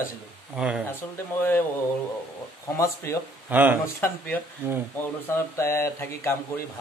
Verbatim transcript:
আচলতে মই সমাজ প্ৰিয় অনুষ্ঠান প্ৰিয় মই অনুষ্ঠানত থাকি কাম কৰি